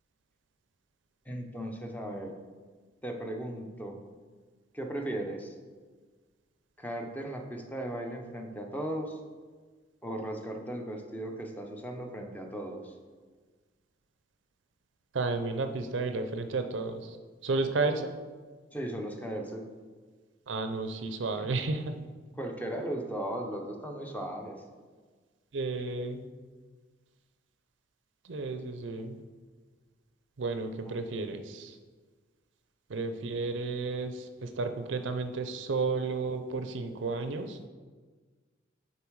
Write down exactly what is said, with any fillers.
Entonces, a ver, te pregunto, ¿qué prefieres? ¿Caerte en la pista de baile frente a todos o rasgarte el vestido que estás usando frente a todos? Caerme en la pista de baile frente a todos. ¿Solo es caerse? Sí, solo es caerse. Ah, no, sí, suave. Cualquiera de los dos, los dos están muy suaves. Eh, sí, sí, sí. Bueno, ¿qué prefieres? ¿Prefieres estar completamente solo por cinco años